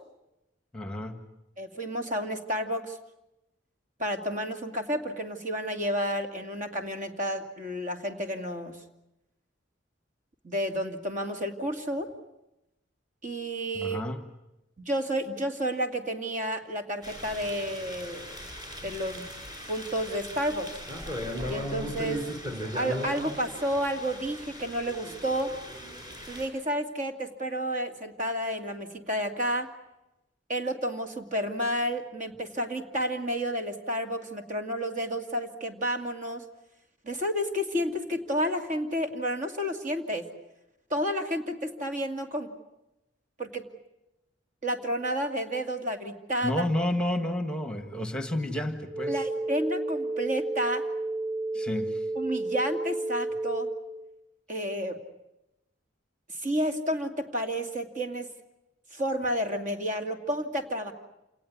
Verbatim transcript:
Ujú. Eh, fuimos a un Starbucks para tomarnos un café porque nos iban a llevar en una camioneta la gente que nos, de donde tomamos el curso. Y Ujú. yo soy, yo soy la que tenía la tarjeta de, de los puntos de Starbucks. Ah, pero ahí Y andabas muy feliz entonces al- desperdiciando. algo pasó, algo dije que no le gustó. Entonces le dije, ¿sabes qué? Te espero eh, sentada en la mesita de acá. Él lo tomó súper mal, me empezó a gritar en medio del Starbucks, me tronó los dedos, ¿sabes qué? Vámonos. De esas veces que sientes que toda la gente, bueno, no solo sientes, toda la gente te está viendo con, porque la tronada de dedos, la gritada, No, no, no, no, no. eh, O sea, es humillante, la pues. escena completa, Sí. humillante, exacto. Eh, si esto no te parece, tienes forma de remediarlo, ponte a trabajar.